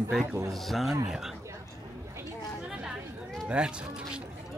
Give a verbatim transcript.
Bake lasagna. That's interesting.